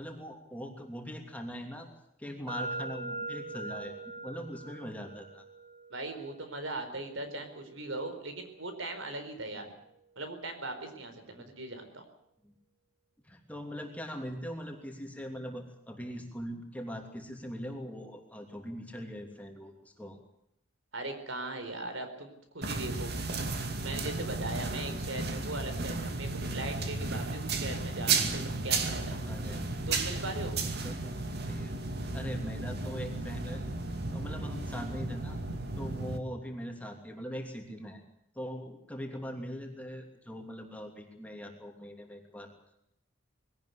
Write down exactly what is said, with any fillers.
मतलब वो वो क वो भी एक खाना है ना कि एक मार खाना वो भी एक सज़ा है। मतलब उसमें भी मज़ा आता था। भाई वो तो मजा आता ही था, चाहे कुछ भी कहो, लेकिन वो टाइम अलग ही था यार। मतलब वो टाइम वापस नहीं आ सकता, मैं तो ये जानता हूँ। तो मतलब क्या मिलते हो मतलब किसी से मतलब अभी स्कूल के बाद किसी से मिले हो वो अ, जो भी बिछड़ गए फ्रेंड हो उसको? अरे कहाँ है यार, अब तुम खुद ही देखो। मैंने जैसे बताया, मैं एक शहर में, वो अलग शहर में, मेरे को फ्लाइट लेके वापस उस शहर में जाना, फिर क्या फायदा। अरे तुम मिल पा रहे हो? तो क्या चाहिए? अरे मेरा तो एक फ्रेंड है तो मतलब हम साथ में ही थे ना। तो वो अभी मेरे साथ ही है, मतलब एक सिटी में है। तो कभी कभार मिल लेते हैं जो मतलब वीक में या तो महीने में एक बार।